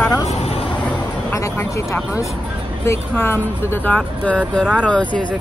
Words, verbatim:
Are the crunchy tacos. They come, the, the, the Dorados is